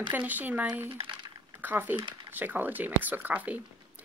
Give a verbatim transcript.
I'm finishing my coffee, Shakeology mixed with coffee.